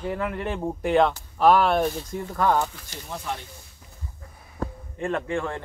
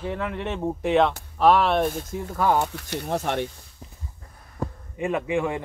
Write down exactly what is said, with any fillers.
ਇਹਨਾਂ ਨੇ ਜਿਹੜੇ ਬੂਟੇ ਆ ਆ ਜਗਸੀਰ ਦਿਖਾ ਪਿੱਛੇ ਨੂੰ ਆ ਸਾਰੇ ਇਹ ਲੱਗੇ ਹੋਏ ਨੇ।